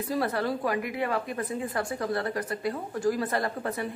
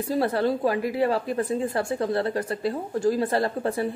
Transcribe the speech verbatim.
इसमें मसालों की क्वांटिटी आप आपके पसंद के हिसाब से कम ज़्यादा कर सकते हो और जो भी मसाला आपको पसंद है